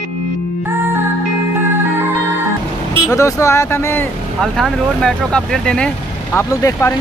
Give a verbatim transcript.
तो दोस्तों आया था मैं अल्थान रोड मेट्रो का अपडेट देने। आप लोग देख पा रहे हैं